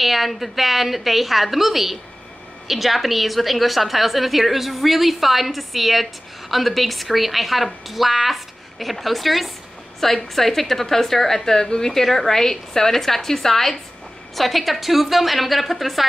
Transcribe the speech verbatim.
and then they had the movie in Japanese with English subtitles in the theater. It was really fun to see it on the big screen. I had a blast. They had posters, so I, so I picked up a poster at the movie theater, right? So, and it's got two sides. So I picked up two of them, and I'm gonna put them side